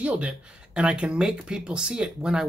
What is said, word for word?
shield it, and I can make people see it when I